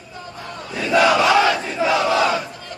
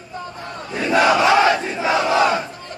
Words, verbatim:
जिंदाबाद जिंदाबाद